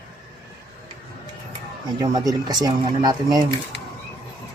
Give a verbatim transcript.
Medyo madilim kasi ang ano natin ngayon.